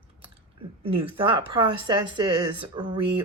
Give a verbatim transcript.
new thought processes, re